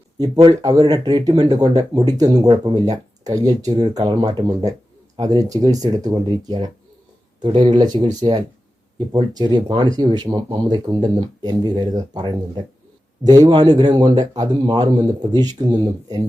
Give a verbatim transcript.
ഇപ്പോൾ അവരുടെ ട്രീറ്റ്മെൻറ്റ് കൊണ്ട് മുടിക്കൊന്നും കുഴപ്പമില്ല. കയ്യിൽ ചെറിയൊരു കളർ മാറ്റമുണ്ട്. അതിന് ചികിത്സ എടുത്തുകൊണ്ടിരിക്കുകയാണ്. തുടരെയുള്ള ചികിത്സയാൽ ഇപ്പോൾ ചെറിയ മാനസിക വിഷമം മമതയ്ക്കുണ്ടെന്നും എൻ വി ഹരിദാസ് പറയുന്നുണ്ട്. ദൈവാനുഗ്രഹം കൊണ്ട് അതും മാറുമെന്ന് പ്രതീക്ഷിക്കുന്നെന്നും എൻ